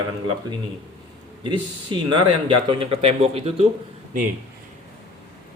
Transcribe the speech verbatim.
akan gelap ini. Jadi sinar yang jatuhnya ke tembok itu tuh nih